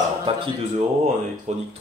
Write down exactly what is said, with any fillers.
Alors, papier deux euros, en électronique